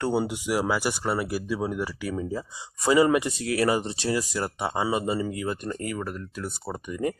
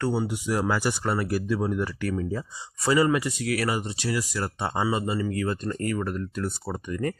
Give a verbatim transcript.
ಒಂದು ಮ್ಯಾಚಸ್ಗಳನ್ನು ಗೆದ್ದು ಬಂದಿದ್ದಾರೆ ಟೀಮ್ ಇಂಡಿಯಾ. ಫೈನಲ್ ಮ್ಯಾಚಸ್ಸಿಗೆ ಏನಾದರೂ ಚೇಂಜಸ್ ಇರುತ್ತಾ ಅನ್ನೋದನ್ನ ನಿಮಗೆ ಇವತ್ತಿನ ಈ ವಿಡಿಯೋದಲ್ಲಿ ತಿಳಿಸ್ಕೊಡ್ತಿದ್ದೀನಿ.